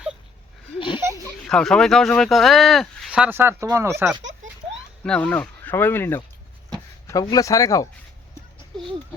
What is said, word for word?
খাও সবাই খাও সবাই খাও। এ স্যার স্যার তোমার নাও স্যার, নাও নাও সবাই মিলে নাও, সবগুলো স্যারে খাও।